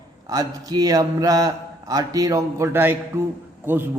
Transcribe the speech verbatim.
আজকে আমরা আটের অঙ্কটা একটু কষব।